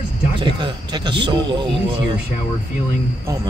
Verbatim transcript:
Take a take a solo. Into your shower feeling. Oh my.